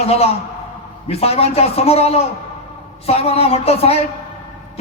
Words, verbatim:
झाला. मी साहेबांच्या समोर आलो. साहेबांना म्हटलं, साहेब